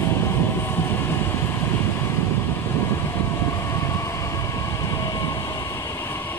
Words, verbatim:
(no speech)